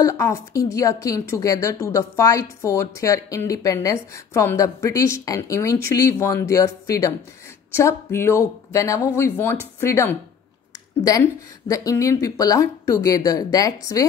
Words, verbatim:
of India came together to the fight for their independence from the British and eventually won their freedom. Jab log, whenever we want freedom, then the Indian people are together. That's why